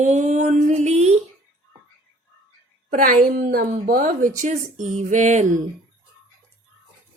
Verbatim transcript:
only prime number which is even.